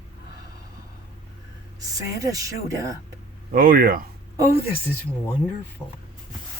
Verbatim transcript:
Santa showed up. Oh, yeah. Oh, this is wonderful.